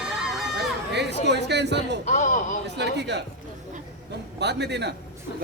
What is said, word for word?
इसको इसका आंसर लो, इस लड़की का तुम बाद में देना।